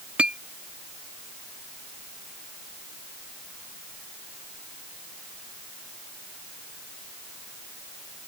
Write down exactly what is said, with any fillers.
(no speech)